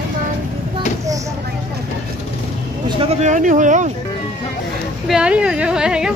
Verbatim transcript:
इसका तो ब्याह नहीं होया ब्याह नहीं हो जो होएगा